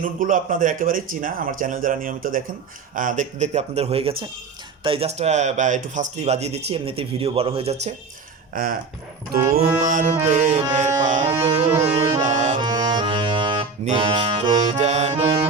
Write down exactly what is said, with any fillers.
নোটগুলো আপনাদের একেবারেই চিনা, আমার চ্যানেল যারা নিয়মিত দেখেন দেখতে দেখতে আপনাদের হয়ে গেছে, তাই জাস্ট একটু ফাস্টলি বাজিয়ে দিচ্ছি, এমনিতেই ভিডিও বড় হয়ে যাচ্ছে। তোমার প্রেমের পাগল নিশ্চয় জানো